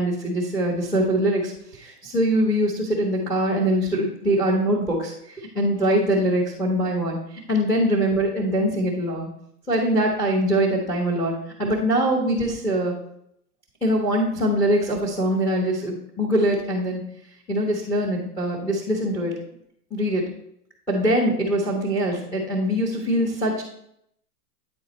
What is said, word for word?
dis- dis- uh, decipher the lyrics. So you, we used to sit in the car and then we used to take our notebooks and write the lyrics one by one and then remember it and then sing it along. So I think that I enjoy that time a lot. Uh, But now we just uh, if I want some lyrics of a song, then I'll just uh, Google it and then you know just learn it, uh, just listen to it, read it. But then it was something else, it, and we used to feel such